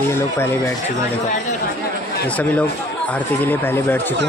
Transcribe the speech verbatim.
ये लोग पहले बैठ चुके हैं, देखो ये सभी लोग आरती के लिए पहले बैठ चुके हैं।